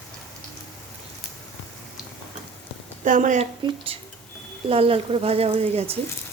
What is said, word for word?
তা আমার এক পিঠ লাল লাল করে ভাজা হয়ে গেছে।